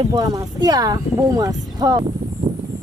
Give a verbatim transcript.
বোয়া মাছ ইয়া বউ মাছ।